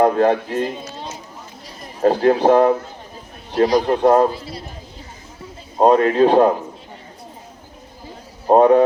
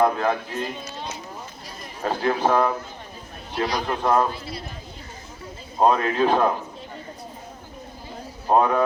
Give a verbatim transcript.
व्यास जी, SDM साहब, सीएमएसओ साहब और एडीओ साहब और